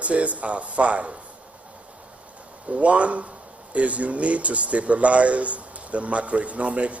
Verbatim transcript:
are five. One is you need to stabilize the macroeconomic